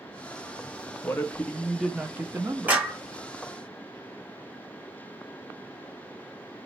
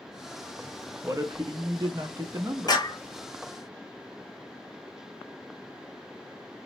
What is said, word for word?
What if you did not get the number?